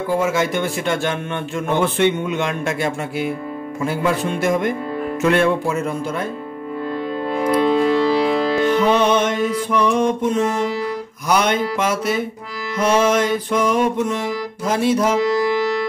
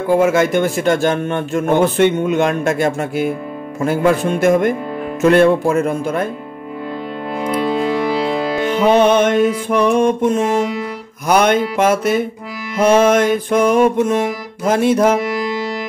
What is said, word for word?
কবার গাইতে হবে সেটা জানার জন্য অবশ্যই মূল গানটাকে আপনাকে অনেকবার শুনতে হবে। চলে যাব পরের অন্তরায়। হায় স্বপ্ন হায় পাতে হায় স্বপ্ন ধানি ধা